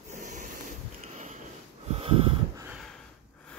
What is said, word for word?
(no speech)